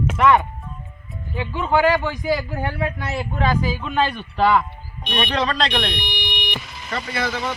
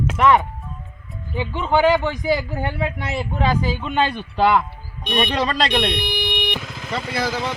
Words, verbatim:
sir একগুর করে বইছে একগুর helmet নাই একগুর আছে এগুর নাই জুতা এগুর হেলমেট নাই গলে সব ঠিক আছে